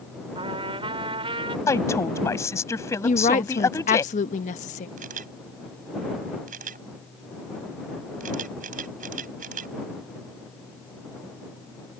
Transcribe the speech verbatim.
I told my sister Philip you so write the other day. Absolutely necessary.